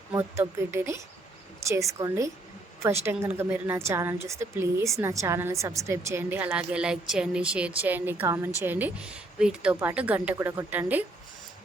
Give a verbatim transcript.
మొత్తం పిండిని చేసుకోండి. ఫస్ట్ టైం కనుక మీరు నా ఛానల్ చూస్తే ప్లీజ్ నా ఛానల్ని సబ్స్క్రైబ్ చేయండి. అలాగే లైక్ చేయండి, షేర్ చేయండి, కామెంట్ చేయండి. వీటితో పాటు గంట కూడా కొట్టండి.